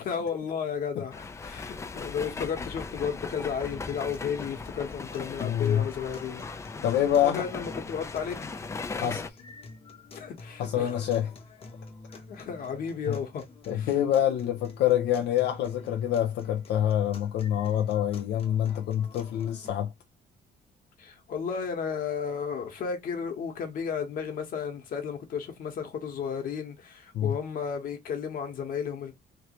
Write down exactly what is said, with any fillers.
لا والله يا جدع، انا افتكرت شفت برضه كذا عيل بيلعبوا بيلي، افتكرت كنا بنلعب بيلي واحنا صغيرين. طب ايه بقى؟ فاكر لما كنت بقص عليك؟ حصل حصل انا شايف حبيبي يابا. ايه بقى اللي فكرك يعني ايه احلى ذكرى كده افتكرتها لما كنا مع بعض او ايام ما انت كنت طفل لسه حتى؟ والله انا فاكر، وكان بيجي على دماغي مثلا ساعات لما كنت بشوف مثلا اخواتي الصغيرين مم. وهم بيتكلموا عن زمايلهم